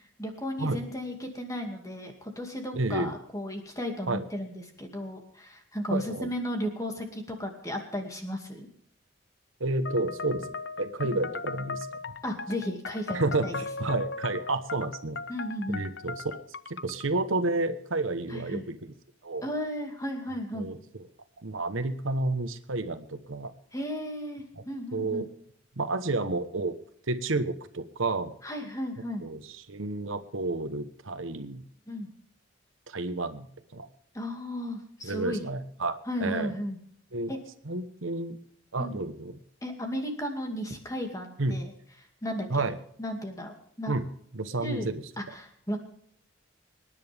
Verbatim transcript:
旅行にはい。全然行けてないので、今年どっええ、かこう行きたいと思はい。ってるんですけど、なんかおはい、すすめはい。の旅行先とかってあったりします？えっと、そうですね。え、海外とかでもいいですか？ あ、ぜひ海外行きたいです。はい、海外。あ、そうなんですね。うんうんうん。えっと、そう。結構仕事で海外はよくはいはい。行くんですけえど、ー、はいえっはいはい。と、そう。まあ、アメリカの西海岸とか、へえ、あうんうんうん。と、まあ、アジアも多くて、中国とか、はいはいはい。あと、シンガポール、タイ、うん。台湾とか、ああ、それぐらいですかすごい。ね。ははいい。はいはい。ええ。で、え、最近、あ、どうん。うぞ。え、アメリカの西海岸っうん。て、なんだっけ、はい。なんて言うんだろう。な、うん。ロサンゼ中、あ、ルスとか。ロ